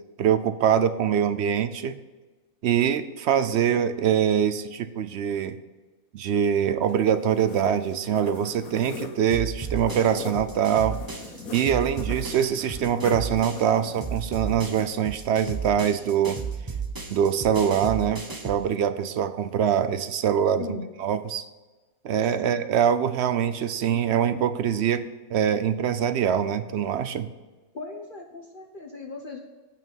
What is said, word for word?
preocupada com o meio ambiente e fazer é, esse tipo de, de obrigatoriedade, assim, olha, você tem que ter sistema operacional tal, e além disso, esse sistema operacional tal só funciona nas versões tais e tais do, do celular, né, para obrigar a pessoa a comprar esses celulares novos. É, é, é algo realmente, assim, é uma hipocrisia é, empresarial, né, tu não acha? Pois é, com certeza. E você